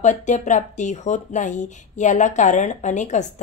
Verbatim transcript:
अपत्यप्राप्ती होत नाही याला कारण अनेक असतात.